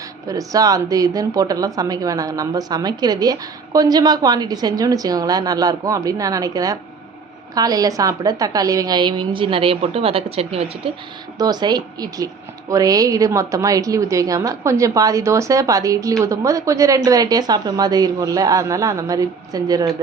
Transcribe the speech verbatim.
பெருசாக அந்த இதுன்னு போட்டெல்லாம் சமைக்க வேணாங்க. நம்ம சமைக்கிறதே கொஞ்சமாக குவான்டிட்டி செஞ்சோன்னு வச்சுக்கோங்களேன், நல்லாயிருக்கும் அப்படின்னு நான் நினைக்கிறேன். காலையில் சாப்பிட தக்காளி வெங்காயம் இஞ்சி நிறைய போட்டு வதக்க சட்னி வச்சுட்டு தோசை இட்லி, ஒரே இடு மொத்தமாக இட்லி ஊற்றி வைக்காமல் கொஞ்சம் பாதி தோசை பாதி இட்லி ஊற்றும் போது கொஞ்சம் ரெண்டு வெரைட்டியாக சாப்பிட்ட மாதிரி இருக்கும்ல, அதனால் அந்த மாதிரி செஞ்சிடுறது.